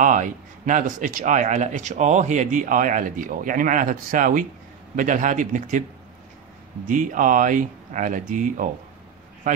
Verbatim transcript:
اي ناقص اتش اي على اتش او هي دي اي على دي او، يعني معناتها تساوي بدل هذه بنكتب دي اي على دي او.